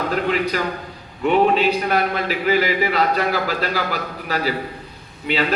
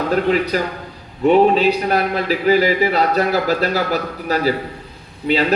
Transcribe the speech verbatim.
అందరికీ కూడా ఇచ్చాం. గోవు నేషనల్ యానిమల్ డిక్లేర్ అయితే రాజ్యాంగబద్ధంగా బతుకుతుందని చెప్పి మీ అందరూ